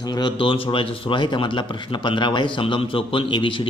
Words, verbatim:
संग्रह दोन सोडवायचा सुरू आहे. त्यामधला प्रश्न पंधरावा आहे. समलंब चौकोन एबीसीडी